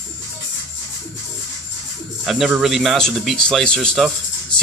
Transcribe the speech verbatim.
I've never really mastered the beet slicer stuff.